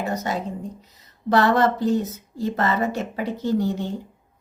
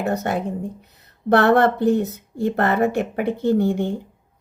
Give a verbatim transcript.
ఏడవసాగింది. బావా ప్లీజ్, ఈ పార్వతి ఎప్పటికీ నీదే.